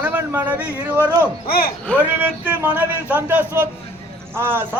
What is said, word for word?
கணவன் மனைவி இருவரும் ஒருமித்து மனைவி சந்தோஷ